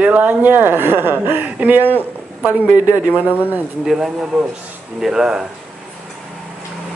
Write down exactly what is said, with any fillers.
Jendelanya. Ini yang paling beda di mana-mana, jendelanya, Bos. Jendela.